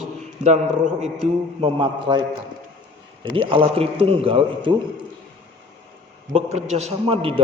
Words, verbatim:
dan Roh itu mematraikan. Jadi Allah Tritunggal itu bekerja sama di